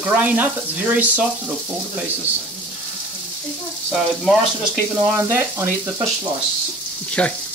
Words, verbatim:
grain up, it's very soft, it'll fall to pieces. So Morris will just keep an eye on that on the fish slice. Okay.